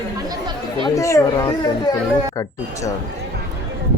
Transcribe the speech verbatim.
వెంకటేశ్వర టెంపుల్ని కట్టించారు.